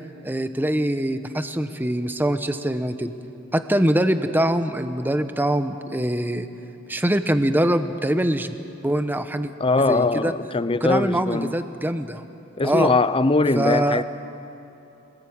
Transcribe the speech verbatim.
آآ تلاقي تحسُّن في مستوى مانشستر يونايتد، حتى المدرب بتاعهم المدرب بتاعهم آآ مش فاكر كان بيدرّب تقريبًا لشبونة أو حاجة آه، زي كده، آه، كان وكان بيدرّب عامل معاهم لشبونة. إنجازات جامدة. اسمه آه، أ ف أموريم باين حاجة